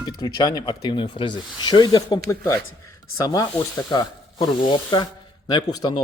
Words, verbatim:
підключанням активної фрези. Що йде в комплектації? Сама ось така коробка, на яку встановлена